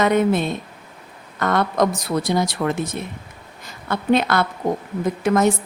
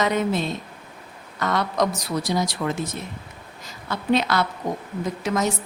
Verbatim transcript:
बारे में आप अब सोचना छोड़ दीजिए। अपने आप को विक्टिमाइज